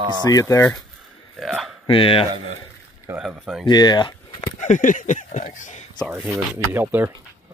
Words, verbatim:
You uh, see it there? Yeah. Yeah. Gotta, gotta have a thing. Yeah. Thanks. Sorry, you help there?